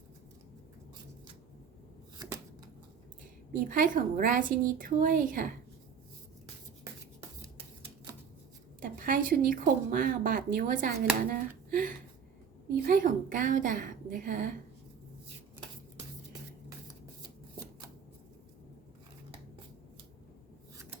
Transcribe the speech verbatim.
มีไพ่ของราชินีถ้วยค่ะแต่ไพ่ชุดนี้คมมากบาดนิ้วอาจารย์ไปแล้วนะมีไพ่ของเก้าดาบนะคะ